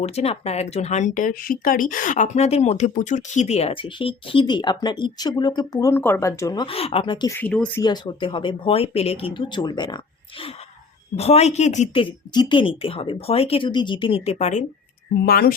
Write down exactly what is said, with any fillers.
করছেন, আপনার একজন হান্টার শিকারী, আপনাদের মধ্যে প্রচুর খিদে আছে। সেই খিদে আপনার ইচ্ছেগুলোকে পূরণ করবার জন্য আপনাকে ফিরোসিয়াস হতে হবে। ভয় পেলে কিন্তু চলবে না, ভয়কে জিতে জিতে নিতে হবে। ভয়কে যদি জিতে নিতে পারেন, মানুষ